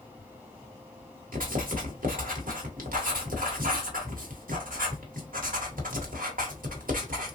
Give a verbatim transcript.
(no speech)